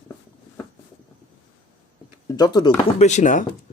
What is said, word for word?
যতটুকু, খুব বেশি না।